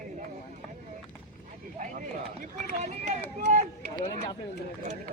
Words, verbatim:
विपुल